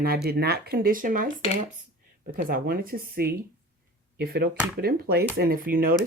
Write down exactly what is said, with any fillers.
And I did not condition my stamps because I wanted to see if it'll keep it in place. And if you notice,